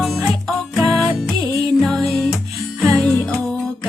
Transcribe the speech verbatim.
ให้โอกาสพี่หน่อยให้โอกาส